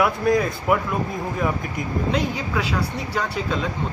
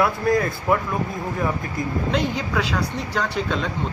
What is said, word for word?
जांच में एक्सपर्ट लोग भी होंगे आपकी टीम में? नहीं, ये प्रशासनिक जांच एक अलग मुद्दा